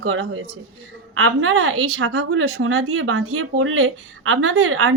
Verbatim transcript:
করা হয়েছে। আপনারা এই শাখাগুলো সোনা দিয়ে বাঁধিয়ে পড়লে আপনাদের আর